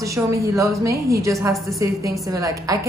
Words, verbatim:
to show me he loves me. He just has to say things to me like, I can